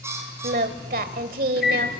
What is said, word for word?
Look, Argentina.